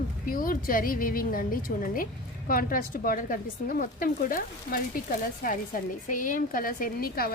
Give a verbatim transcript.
Pure zari weaving అండి. చూడండి contrast border కనిపిస్తుంది. మొత్తం కూడా మల్టీ కలర్ శారీస్ అండి. సేమ్ కలర్స్ ఎన్ని కావాలి